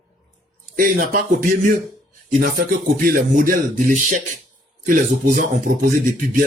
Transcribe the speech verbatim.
Et il n'a pas copié mieux. Il n'a fait que copier les modèles de l'échec que les opposants ont proposé depuis bien